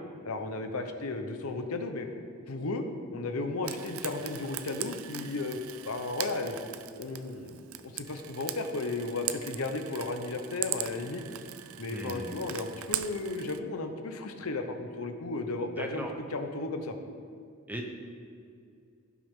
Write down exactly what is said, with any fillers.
Alors, on n'avait pas acheté euh, deux cents euros de cadeaux, mais pour eux, on avait au moins acheté une quarantaine d'euros de cadeaux qui, euh, ben voilà, on ne sait pas ce qu'on va en faire, quoi. Et on va peut-être les garder pour leur anniversaire, à la limite. Mais enfin, tu vois, on est un petit peu, j'avoue qu'on est un petit peu frustré là, par contre, pour le coup, euh, d'avoir perdu un D'accord. petit peu quarante euros comme ça. Et